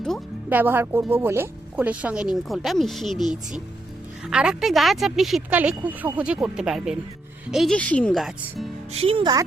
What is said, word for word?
একটু ব্যবহার করব বলে খোলের সঙ্গে নিম খোলটা মিশিয়ে দিয়েছি। আর একটা গাছ আপনি শীতকালে খুব সহজে করতে পারবেন, এই যে শিম গাছ। শিম গাছ